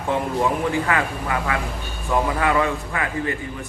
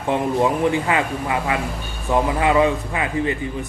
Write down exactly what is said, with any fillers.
คลองหลวงวันที่ห้ากุมภาพันธ์สองพันห้าร้อยหกสิบห้าที่เวทีมวย